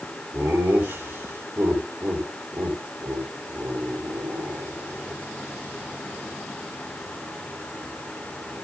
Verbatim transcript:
(no speech)